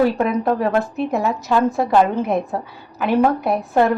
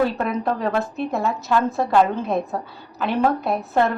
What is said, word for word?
होईपर्यंत व्यवस्थित त्याला छानसं गाळून घ्यायचं आणि मग काय सर्व